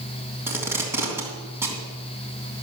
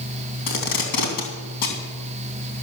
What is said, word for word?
(no speech)